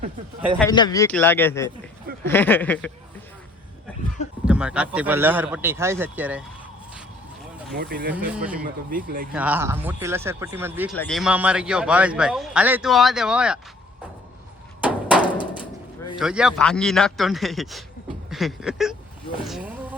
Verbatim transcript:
એને બીક લાગે છે. તમારે કાર્તિક લહર પટ્ટી ખાય છે અત્યારે. મોટી લસર પટ્ટીમાં તો બીક લાગી. હા મોટી લસર પટ્ટીમાં બીક લાગે. એમાં અમારે ગયો ભાવેશભાઈ. હાલે તું આ દે વાયા જોજે ભાંગી નાખતો નહીં.